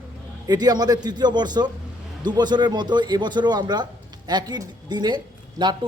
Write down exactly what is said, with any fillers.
এটি আমাদের তৃতীয় বর্ষ। দু বছরের মতো এবছরও আমরা একই দিনে নাট্য